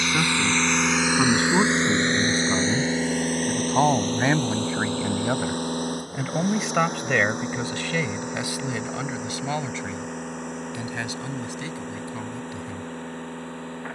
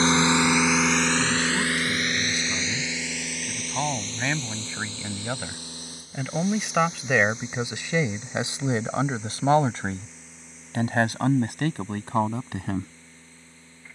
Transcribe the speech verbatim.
from the short tree in this garden to the tall, rambling tree in the other, and only stops there because a shade has slid under the smaller tree and has unmistakably called up to him.